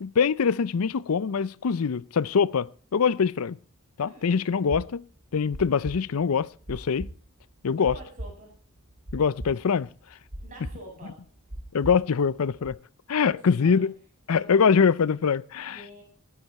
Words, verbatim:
O pé, interessantemente, eu como, mas cozido. Sabe, sopa? Eu gosto de pé de frango, tá? Tem gente que não gosta, tem bastante gente que não gosta, eu sei. Eu Eu gosto. gosto de sopa. Eu gosto do pé de frango. Na sopa. Eu gosto de roer o pé do frango. Na sopa. Cozido. Eu gosto de roer o pé do frango. É.